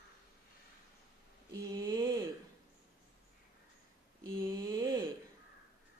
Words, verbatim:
A A